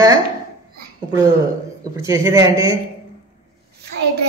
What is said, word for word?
ఇప్పుడు ఇప్పుడు చేసేదే అంటే